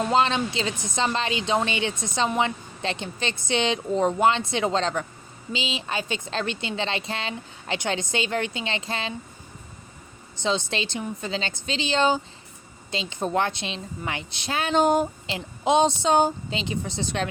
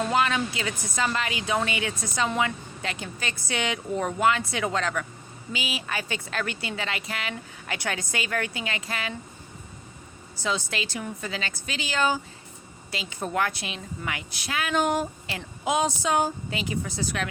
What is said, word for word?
want them, give it to somebody, donate it to someone that can fix it or wants it or whatever. Me, I fix everything that I can. I try to save everything I can. So stay tuned for the next video. Thank you for watching my channel, and also thank you for subscribing.